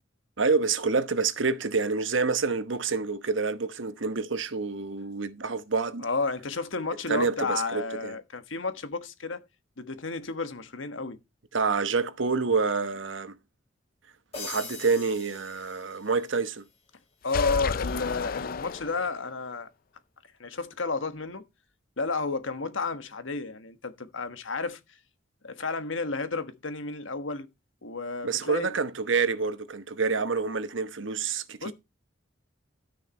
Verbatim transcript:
ايوه بس كلها بتبقى سكريبتد، يعني مش زي مثلا البوكسنج وكده، لا البوكسنج اتنين بيخشوا ويذبحوا في بعض. اه انت شفت الماتش اللي هو التانية بتبقى بتاع سكريبتد آه، يعني. كان في ماتش بوكس كده ضد اتنين يوتيوبرز مشهورين قوي. بتاع جاك بول و... وحد تاني آه، مايك تايسون. اه ال- الماتش ده انا يعني شفت كده لقطات منه. لا لا هو كان متعة مش عادية، يعني انت بتبقى مش عارف فعلا مين اللي هيضرب التاني مين الاول، بس كل ده وبتلاقي. كان تجاري برضو، كان تجاري، عملوا هما الاتنين فلوس بص كتير.